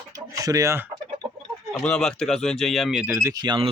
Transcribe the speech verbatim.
Şuraya buna baktık az önce, yem yedirdik. Yalnız